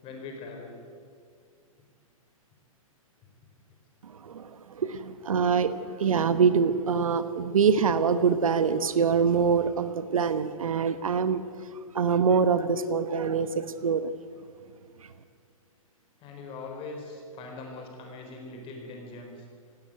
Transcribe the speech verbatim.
when we travel. Uh, yeah, we do. Uh, we have a good balance. You're more of the planner, and I'm uh, more of the spontaneous explorer. And you always find the most amazing little hidden gems.